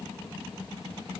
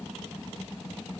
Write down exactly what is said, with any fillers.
(no speech)